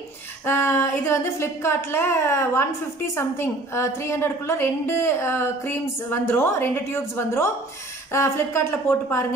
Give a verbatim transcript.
இது வந்து ஃப்ளிப்கார்ட்டில் ஒன் ஃபிஃப்டி சம்திங் த்ரீ ஹண்ட்ரட்குள்ளே ரெண்டு க்ரீம்ஸ் வந்துடும், ரெண்டு டியூப்ஸ் வந்துடும். ஃப்ளிப்கார்ட்டில் போட்டு பாருங்கள்.